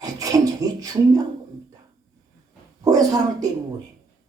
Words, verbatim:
굉장히 중요한 겁니다. 왜 사람을 때리고 그래?